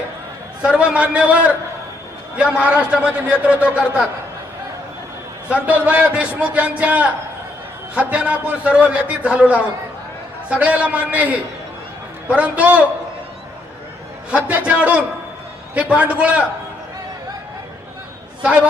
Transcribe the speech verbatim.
सर्व मान्यवर या महाराष्ट्रामध्ये नेतृत्व करतात. संतोषभाई देशमुख यांच्या हत्येनं आपण सर्व व्यतीत झालेलो आहोत, सगळ्याला मान्य ही. परंतु हत्येच्या आडून हे भांडगुळ साहेब